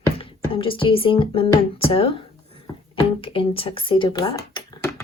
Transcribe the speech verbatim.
So I'm just using Memento ink in Tuxedo Black.